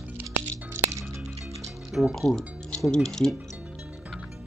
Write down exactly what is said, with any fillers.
On trouve celui-ci.